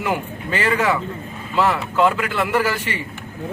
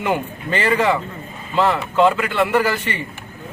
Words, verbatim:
మేయర్గా మా కార్పొరేటర్లు అందరూ కలిసి